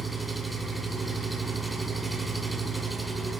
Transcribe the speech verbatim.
(no speech)